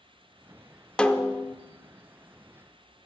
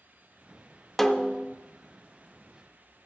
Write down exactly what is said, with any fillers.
(no speech)